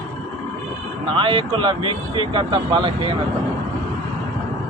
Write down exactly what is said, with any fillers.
నాయకుల వ్యక్తిగత బలహీనతలు